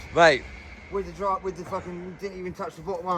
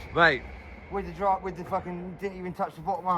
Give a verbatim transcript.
Mate. With the drop, with the fucking, didn't even touch the bottom one.